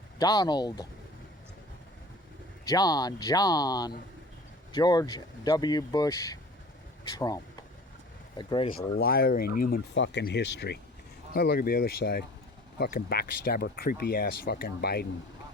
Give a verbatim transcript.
Donald, John, John, George W. Bush, Trump. The greatest liar in human fucking history. Oh, look at the other side. Fucking backstabber, creepy ass fucking Biden.